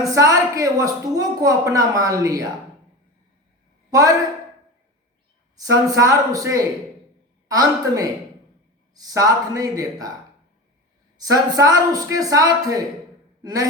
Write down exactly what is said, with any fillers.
संसार के वस्तुओं को अपना मान लिया, पर संसार उसे अंत में साथ नहीं देता, संसार उसके साथ नहीं